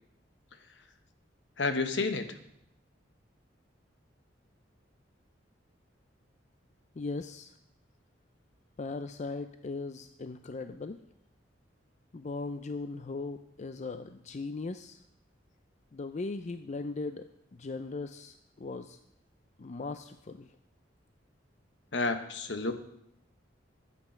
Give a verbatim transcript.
Have you seen it? Yes, Parasite is incredible. Bong Joon-ho is a genius. The way he blended genres was masterful. Absolutely.